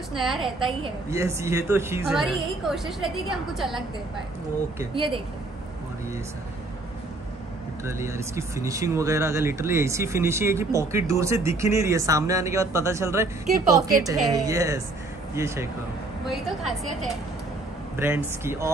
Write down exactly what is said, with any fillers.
कुछ नया रहता ही है। यस, ये तो चीज है। हमारी यही कोशिश रहती है कि हम कुछ अलग दे पाए। ओके, ये देखिए। और ये सर लिटरली यार इसकी फिनिशिंग वगैरह अगर लिटरली ऐसी फिनिशिंग है कि पॉकेट दूर से दिख ही नहीं रही है, सामने आने के बाद पता चल रहा है कि पॉकेट है। यस, ये चेक करो, वही तो खासियत है ब्रांड्स की।